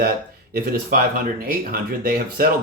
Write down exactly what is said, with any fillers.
that if it is five hundred and eight hundred, they have settled